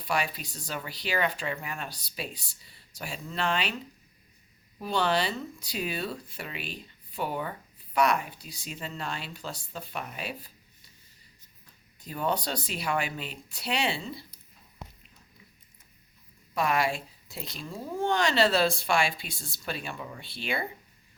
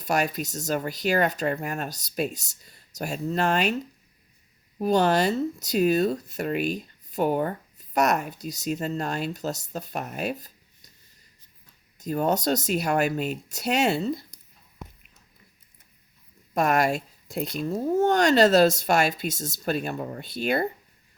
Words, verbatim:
five pieces over here after I ran out of space. So I had nine, one, two, three, four, five. Do you see the nine plus the five? Do you also see how I made ten by taking one of those five pieces, putting them over here?